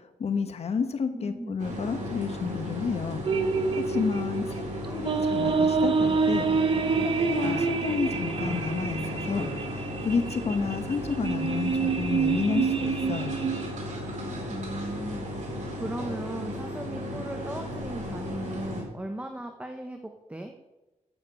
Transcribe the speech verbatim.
몸이 자연스럽게 볼을 떨어뜨릴 준비를 해요. 하지만 생동이 자라기 시작할 때 뼈나 신경이 잠깐 남아있어서 부딪히거나 상처가 나면 조금 예민할 수 있어요. 음, 그러면 사슴이 뿔을 떨어뜨린 다리는 얼마나 빨리 회복돼?